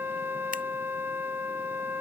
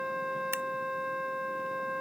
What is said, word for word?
(no speech)